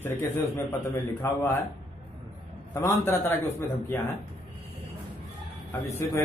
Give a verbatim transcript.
इस तरीके से उसमें पत्र में लिखा हुआ है, तमाम तरह तरह की उसमें धमकियां हैं। अब इससे तो